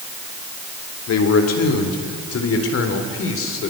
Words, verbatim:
They were attuned to the eternal peace that